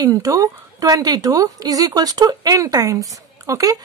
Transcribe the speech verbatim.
into twenty-two is equals to n times. Okay,